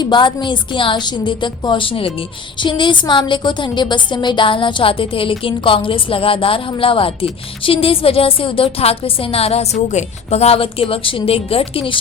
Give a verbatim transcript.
बाद में इसकी आंच शिंदे तक पहुंचने लगी। शिंदे इस मामले को ठंडे बस्ते में डालना चाहते थे, लेकिन कांग्रेस लगातार हमलावर थी। शिंदे इस वजह से उद्धव ठाकरे से नाराज हो गए। बगावत के वक्त शिंदे गढ़ की